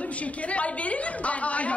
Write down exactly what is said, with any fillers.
Şekerim. Ay verelim ben. Aa,